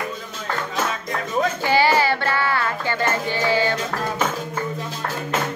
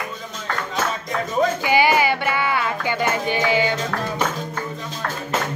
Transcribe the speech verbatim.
Quebra, quebra, quebra, jereba.